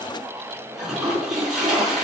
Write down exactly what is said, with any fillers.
(no speech)